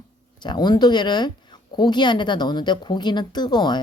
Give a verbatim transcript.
자, 온도계를 고기 안에다 넣었는데 고기는 뜨거워요.